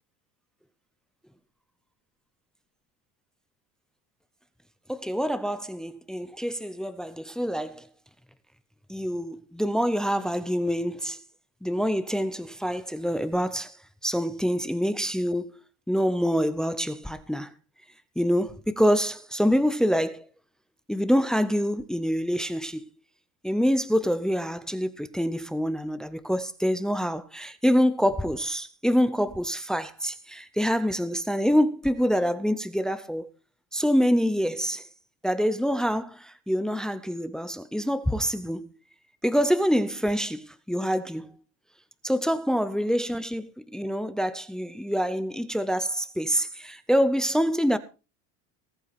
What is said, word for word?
Okay, what about in in cases whereby they feel like you the more you have arguments, the more you tend to fight a lot about some things, it makes you know more about your partner. You know, because some people feel like if you don't argue in a relationship, it means both of you are actually pretending for one another because there's no how. Even couples, even couples fight. They have misunderstanding. Even people that have been together for so many years that there's no how you will not argue about something. It's not possible. Because even in friendship, you argue. So talk more of relationship, you know, that you you are in each other's space. There will be something that